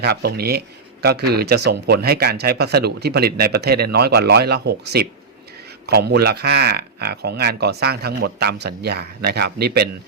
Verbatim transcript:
ครับตรงนี้ก็คือจะส่งผลให้การใช้พัสดุที่ผลิตในประเทศน้อยกว่าร้อยละหกสิบของมูลค่าของงานก่อสร้างทั้งหมดตามสัญญานะครับนี่เป็น